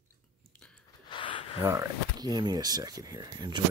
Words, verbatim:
All right, give me a second here. Enjoy.